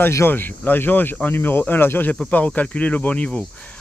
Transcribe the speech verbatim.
La jauge, la jauge en numéro un, la jauge, elle ne peut pas recalculer le bon niveau.